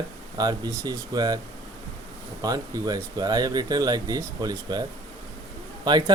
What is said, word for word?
R B C square upon Q I square. I have written like this whole square. Python